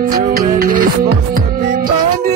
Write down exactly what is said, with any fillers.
to where they're supposed to be bonded.